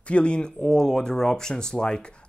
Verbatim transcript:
fill in all other options like